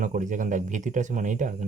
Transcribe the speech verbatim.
করি, যেখানে দেখ ভিত্তিটা আছে মানে এইটা,